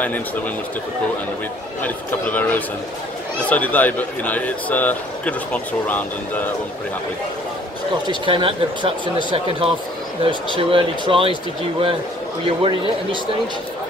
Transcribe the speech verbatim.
Getting into the win was difficult, and we made a couple of errors, and, and so did they. But you know, it's a good response all round, and uh, I'm pretty happy. Scottish came out of the traps in the second half. Those two early tries. Did you uh, were you worried at any stage?